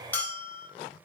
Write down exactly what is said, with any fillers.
(no speech)